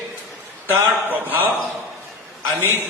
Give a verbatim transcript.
তাৰ প্ৰভাৱ আমি